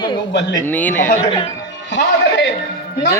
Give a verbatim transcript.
ನೀನೇ